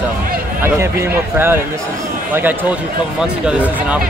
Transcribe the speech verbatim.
So I can't be any more proud, and this is, like I told you a couple months ago, this is an opportunity.